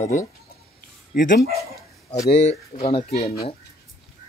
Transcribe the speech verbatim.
അത് ഇതും അതേ കണക്ക് തന്നെ